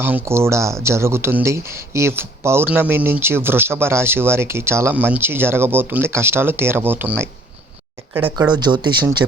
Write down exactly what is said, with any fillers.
కూడా జరుగుతుంది. ఈ పౌర్ణమి నుంచి వృషభ రాశి వారికి చాలా మంచి జరగబోతుంది. కష్టాలు తీరబోతున్నాయి. ఎక్కడెక్కడో జ్యోతిష్యం